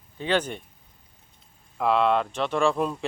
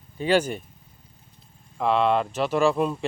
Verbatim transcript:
ঠিক আছে। আর যত রকম